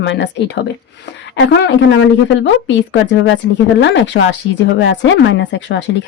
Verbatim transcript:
Minus eight হবে। এখন এখানে আমরা লিখে ফেলবো পি স্কোয়ার যেভাবে আছে লিখে ফেললাম, একশো আশি যেভাবে আছে মাইনাস একশো আশি লিখে